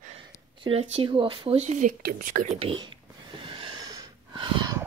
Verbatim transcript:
So let's see who our first victim's gonna be.